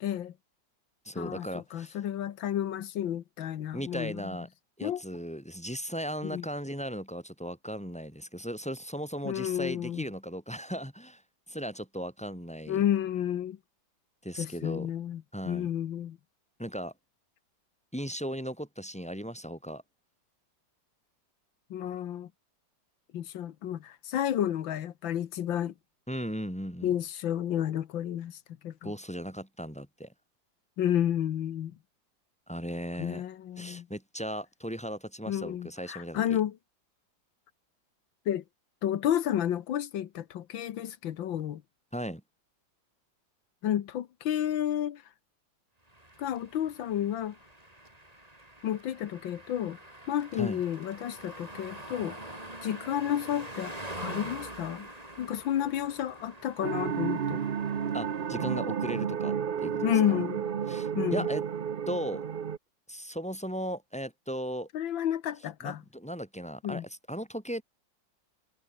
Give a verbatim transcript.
ええ。そう、だああ、から、そっか。それはタイムマシンみたいなみもんなんでたいなすね。やつです。実際あんなうん。感じになるのかはちょっとわかんないですけど、それ、それ、そもそうも実際できるん。のかどうかすらちょっとわかんなういん。ですですよけど、ね。うはい。ん。なんか、印象に残ったシーンありました他？まあ、印象、まあ、最後のがやっぱり一番うんうんうんうん。印象には残りましたけど。ゴーストじゃなかったんだって。うん。あねれ、めっえ。ちゃ鳥肌立ちました、僕、うん。最初見たとき。あの、えっと、お父さんが残していった時計ですけど、はい。あの時計がお父さんが持っていった時計と、マーフィはい。ンに渡した時計と、時間の差ってありました？なんかそんな描写あったかなと思って。あ、時間が遅れるとかっていうことですか？うん、ういや、ん。えっと、そもそも、えっと、それはなかったな、か。なんだっけな。あれ、うん。あの時計